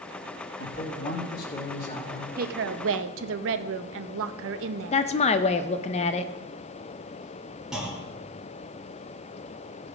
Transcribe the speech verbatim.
Take her away to the Red Room and lock her in there. That's my way of looking at it.